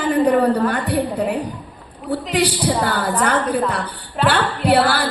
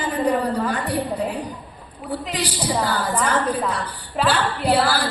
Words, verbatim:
ಆನಂದರ ಒಂದು ಮಾತು ಹೇಳ್ತಾರೆ, ಉತ್ತಿಷ್ಠತ ಜಾಗೃತ ಪ್ರಾಪ್ಯ